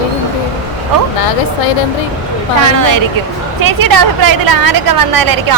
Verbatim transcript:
ഓ നാഗ സൈലൻറി കാണുമായിരിക്കും. ചേച്ചിയുടെ അഭിപ്രായത്തിൽ ആരൊക്കെ വന്നാലായിരിക്കും